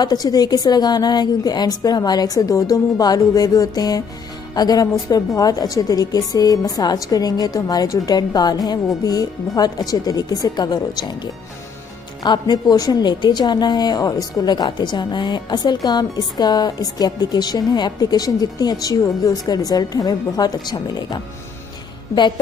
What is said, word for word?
बहुत अच्छे तरीके से लगाना है, क्योंकि एंड्स पर हमारे अक्सर दो दो मुंह बाल हुए हुए होते हैं। अगर हम उस पर बहुत अच्छे तरीके से मसाज करेंगे तो हमारे जो डेड बाल हैं वो भी बहुत अच्छे तरीके से कवर हो जाएंगे। आपने पोर्शन लेते जाना है और इसको लगाते जाना है। असल काम इसका इसकी एप्लीकेशन है। एप्लीकेशन जितनी अच्छी होगी उसका रिजल्ट हमें बहुत अच्छा मिलेगा। बैक